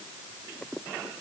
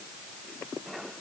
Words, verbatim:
(no speech)